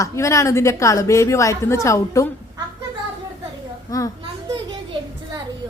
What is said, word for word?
ഇവനാണ് ഇതിന്റെ കള. ബേബി വയറ്റുന്ന ചവിട്ടും.